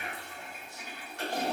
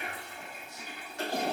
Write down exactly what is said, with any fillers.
(no speech)